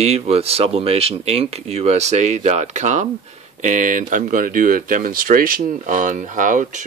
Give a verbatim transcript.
with Sublimation Inc U S A dot com, and I'm going to do a demonstration on how